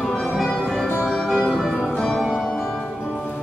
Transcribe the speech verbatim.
(no speech)